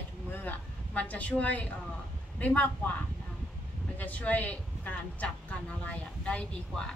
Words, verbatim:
ถุงมือมันจะช่วยได้มากกว่านะมันจะช่วยการจับกันอะไรอ่ะได้ดีกว่า